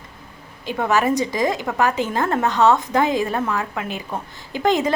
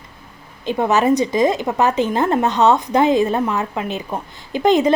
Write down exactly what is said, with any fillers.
இப்போ வரைஞ்சிட்டு இப்போ பார்த்தீங்கன்னா நம்ம ஹாஃப் தான் இதில் மார்க் பண்ணியிருக்கோம். இப்போ இதில்